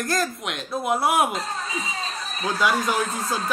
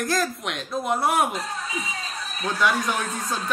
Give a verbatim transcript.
Again for it, no more lava. But that is how it is sometimes.